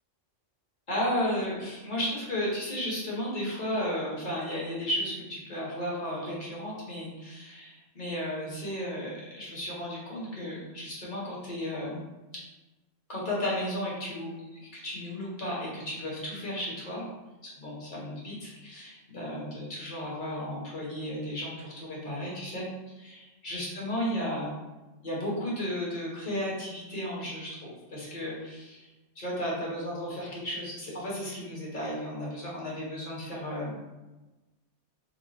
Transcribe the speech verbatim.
Ah, heu, moi je trouve que, tu sais, justement des fois, heu, enfin il y a il y a des choses que tu peux avoir, heu, récurrentes, mais mais heu, tu sais, heu, je me suis rendu compte que justement quand tu es, hem, quand tu as ta maison et que tu loues que tu ne loues pas et que tu dois tout faire chez toi, parce que bon, ça monte vite, de de toujours avoir à employer, heu, des gens pour tout réparer, tu sais? Justement, il y a il y a beaucoup de de créativité en jeu, je trouve. Parce que, tu vois, tu as tu as besoin de refaire quelque chose. C'est en fait, c'est ce qui nous est arrivé. On a besoin on avait besoin de faire, heu